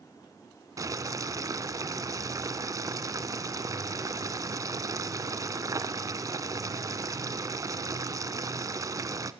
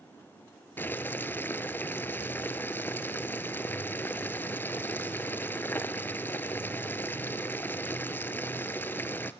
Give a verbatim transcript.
(no speech)